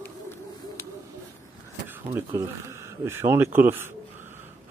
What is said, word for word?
If only could have, if only could have